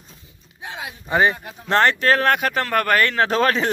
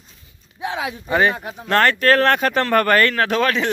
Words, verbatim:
अरे ना तेल ना खत्म भाई ना धोवा